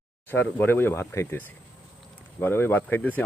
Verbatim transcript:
sir ঘরে বইয়ে ভাত খাইতেছি ঘরে বইয়ে ভাত খাইতেছি